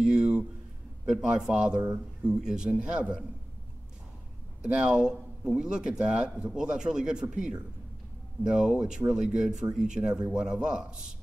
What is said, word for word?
you, but my Father who is in heaven. Now, when we look at that, well, that's really good for Peter. No, it's really good for each and every one of us.